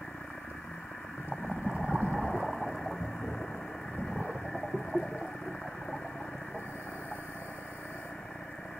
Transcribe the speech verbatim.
(no speech)